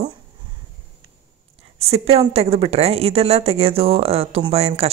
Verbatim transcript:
ಸಿಪ್ಪೆ ಒಂದು ತೆಗೆದು ಬಿಟ್ರೆ ಇದೆಲ್ಲ ತೆಗೆಯೋದು ತುಂಬ ಏನು ಕಷ್ಟ